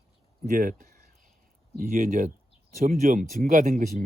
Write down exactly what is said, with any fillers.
이제 이게 이제 점점 증가된 것입니다.